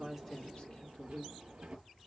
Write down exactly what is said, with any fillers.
five pennies came from him.